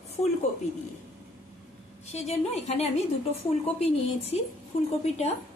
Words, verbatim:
ফুলকপি দিয়ে। সেজন্য এখানে আমি দুটো ফুলকপি নিয়েছি। ফুলকপিটা